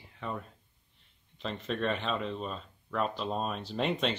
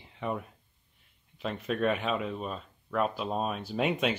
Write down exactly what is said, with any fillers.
how if I can figure out how to uh, route the lines. The main thing